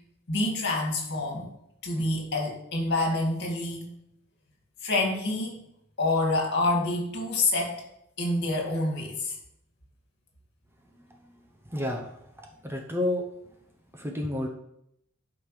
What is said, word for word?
be transformed to be el- environmentally friendly, or are they too set in their own ways? Yeah, retrofitting old